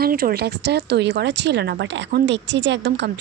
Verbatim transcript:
এখানে টোল ট্যাক্সটা তৈরি করা ছিল না, বাট এখন দেখছি যে একদম কমপ্লিট